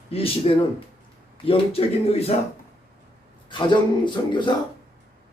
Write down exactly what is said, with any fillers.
이 시대는 영적인 의사, 가정선교사,